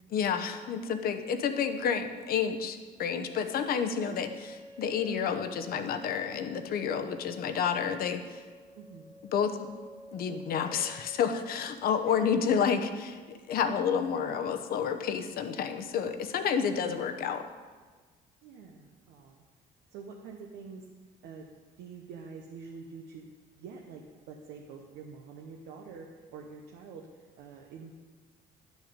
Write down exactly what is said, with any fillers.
Yeah, it's a big it's a big gra age range, but sometimes, you know, the the eighty-year-old, which is my mother, and the three-year-old, which is my daughter, they both need naps, so uh, or need to, like, have a little more of a slower pace sometimes, so it sometimes it does work out. Yeah. Aw. So what kinds of things, uh, do you guys usually do to get, like, let's say, both your mom and your daughter or your child, uh, in